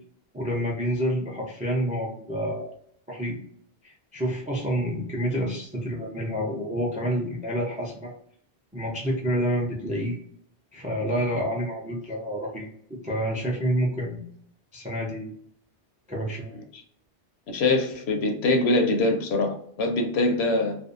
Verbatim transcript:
ولما بينزل حرفيا هو بيبقى رهيب. شوف اصلا كميه الاسيستات اللي بيعملها، وهو كمان من اللعيبه الحاسمه. الماتشات الكبيره دايما بتلاقيه. فلا لا، علي معلول ده رهيب. انت شايف مين ممكن السنه دي كباك شمال؟ أنا شايف بينتاج بلا جدال بصراحة. الواد بينتاج ده